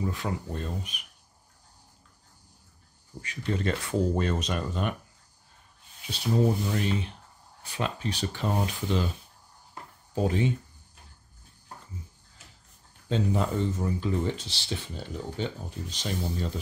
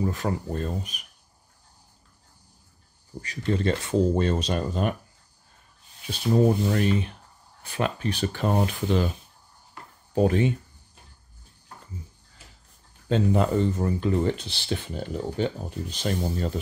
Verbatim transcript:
on the front wheels. We should be able to get four wheels out of that. Just an ordinary flat piece of card for the body. Bend that over and glue it to stiffen it a little bit. I'll do the same on the other